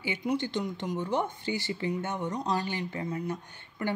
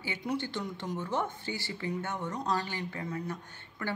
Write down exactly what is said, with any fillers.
எட்நூற்றி தொண்ணூத்தொம்பது ரூபா ஃப்ரீ ஷிப்பிங் தான் வரும் ஆன்லைன் பேமெண்ட்னா. இப்போ நம்ம